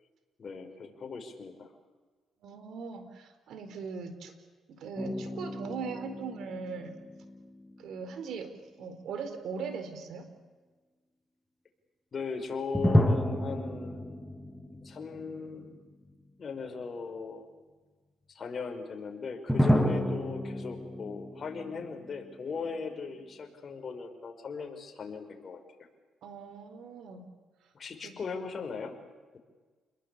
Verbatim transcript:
네. 계속 하고 있습니다. 어. 아니 그 축 그 축구 동호회 활동을 그 한 지 어 오래스 오래되셨어요? 네. 저는 한 삼 년에서 사 년 됐는데 그전에도 계속 뭐 하긴 했는데 동호회를 시작한 거는 한 삼 년에서 사 년 된 것 같아요. 어. 혹시 축구 해 보셨나요?